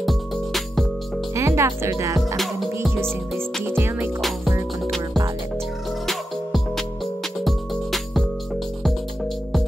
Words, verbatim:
And after that, I'm going to be using this Detail Makeover Contour Palette.